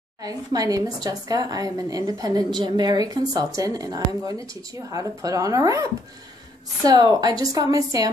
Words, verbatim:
Hi, my name is Jessica. I am an independent Gymberry consultant, and I'm going to teach you how to put on a wrap. So I just got my sample.